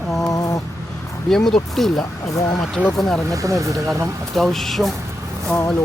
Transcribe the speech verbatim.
B M തൊട്ടിയില്ല. അപ്പോൾ മറ്റുള്ളതൊക്കെ ഒന്ന് ഇറങ്ങട്ടെന്ന് കരുതിയിട്ട്, കാരണം അത്യാവശ്യം